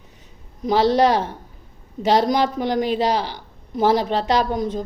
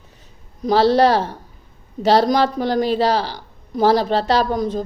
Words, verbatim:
మళ్ళా ధర్మాత్ముల మీద మన ప్రతాపం చూ